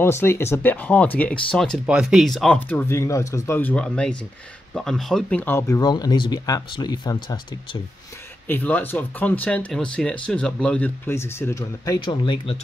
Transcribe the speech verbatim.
Honestly, it's a bit hard to get excited by these after reviewing those, because those were amazing. But I'm hoping I'll be wrong, and these will be absolutely fantastic too. If you like sort of content and want to see it as soon as uploaded, please consider joining the Patreon link in the